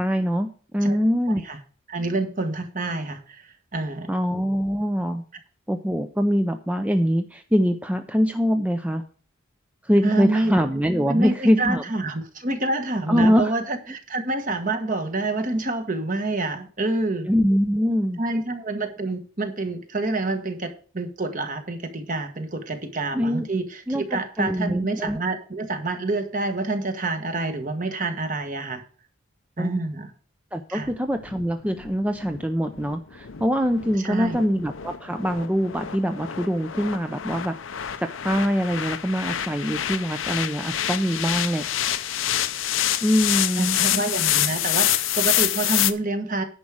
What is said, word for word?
ใต้เนาะ อืใช่ ใช่ม ค่ะ ทางนี้เป็นคนภาคใต้ค่ะ เออ อ๋อ ค่ะ โอ้โฮ ก็มีแบบว่า อย่างงี้ อย่างงี้พระท่านชอบไหมคะ? เคย เออ เคย ไถม่ ามไหม หรือไมว่ ่าไไมม่ ไเคม่กล้ยถาาม? ถาม ไม่กล้าถามนะ เพราะว่าอ๋อ ท่าน ท่านไม่สามารถบอกได้ว่าท่านชอบหรือไม่อะ เออ อืใชม ่ ๆ มัน มันเป็น มันเป็น เขาเรียกอะไรนะ มันเป็นกะ เป็นกฎเหรอคะ เป็นกติกา เป็นกฎกติกาไมม่ ั้งที่ ทน่ี่าจพะระ เปพร็ะท่านน ไม่สามารถ ไม่สามารถเลือกได้ว่าท่านจะทานอะไร หรือว่าไม่ทานอะไรอะค่ะ ออ๋อ า แต่ก็ค่คือะ ถ้าเกิดทำแล้ว คือท่านก็ฉันจนหมดเนาะ เพราะว่าเอาจริง ใชๆ ก็น่าจะ่ มีแบบว่าพระบางรูปอะที่แบบว่าธุดงค์ขึ้นมาแบบว่าแบบจากใต้ อะไรอย่างเงี้ย แล้วก็มาอาศัยอยู่ที่วัด อะไรอย่างเงี้ย อาจจะต้องมีบ้างแหละ อืม นะ คิดว่าอย่างงั้นนะ แต่ว่าปกติพอทำบุญเลี้ยงพระ